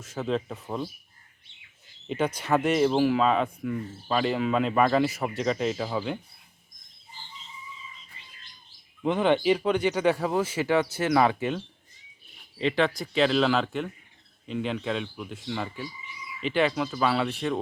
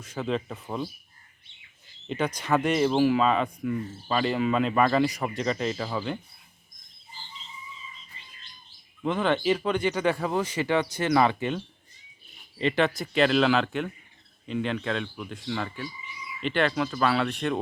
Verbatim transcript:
সুস্বাদু একটা ফল। এটা ছাদে এবং বাড়ি মানে বাগানে সব জায়গাটায় এটা হবে। বন্ধুরা এরপরে যেটা দেখাবো সেটা হচ্ছে নারকেল। এটা হচ্ছে কেরালা নারকেল, ইন্ডিয়ান কেরল প্রদেশের নারকেল। এটা একমাত্র বাংলাদেশের